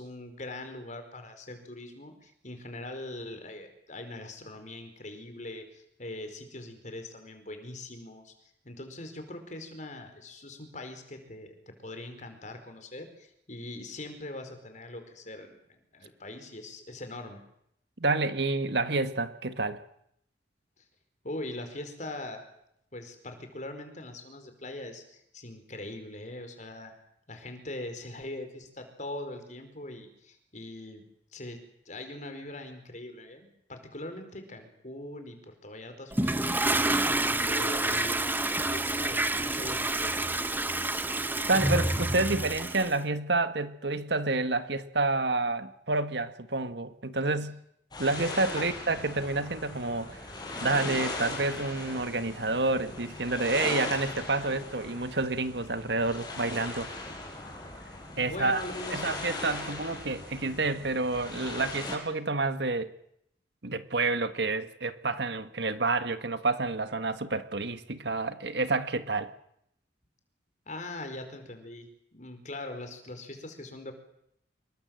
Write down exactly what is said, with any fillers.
un gran lugar para hacer turismo y en general eh, hay una gastronomía increíble, eh, sitios de interés también buenísimos. Entonces yo creo que es, una, es, es un país que te, te podría encantar conocer y siempre vas a tener algo que hacer en el país y es, es enorme. Dale, ¿y la fiesta? ¿Qué tal? Uy, la fiesta, pues particularmente en las zonas de playa es, es increíble, ¿eh? O sea, la gente se la vive de fiesta todo el tiempo y, y se- hay una vibra increíble, ¿eh? Particularmente Cancún y Puerto Vallarta son ciudades donde es mucho gusto. Dale, pero ustedes diferencian la fiesta de turistas de la fiesta propia, supongo. Entonces, la fiesta de turista que termina siendo como, dale, tal vez un organizador diciéndole, hey, hagan este paso, esto, y muchos gringos alrededor bailando. Esa, Bueno, esa algunos, fiesta supongo que equis de, pero la fiesta un poquito más de, de pueblo que es, eh, pasa en el, en el barrio, que no pasa en la zona súper turística. e- ¿Esa qué tal? ah, ya te entendí. Mm, Claro, las, las fiestas que son de